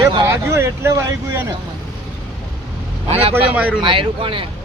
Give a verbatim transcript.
ભાગ્યો એટલે વાગ્યું એને. અમે કોઈ માર્યું માર્યું કોને?